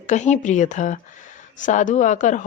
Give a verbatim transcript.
कहीं प्रिय था। साधु आकर